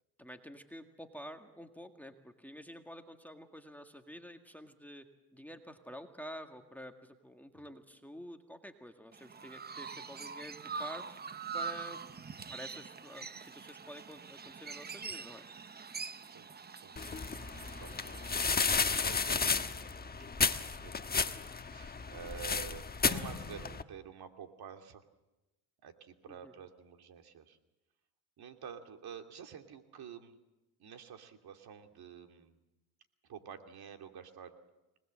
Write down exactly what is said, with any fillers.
Também temos que poupar um pouco, né, porque imagina, pode acontecer alguma coisa na nossa vida e precisamos de dinheiro para reparar o carro ou para, por exemplo, um problema de saúde, qualquer coisa. Nós temos que ter ter sempre algum dinheiro de parte para para essas, ah, situações que podem acon acontecer na nossa vida, não é? sim, sim. Concordo Eh, é mais ter, ter uma poupança aqui para, Uhum. para as emergências. No entanto, eh, já sentiu que hum, nesta situação de hum, poupar dinheiro ou gastar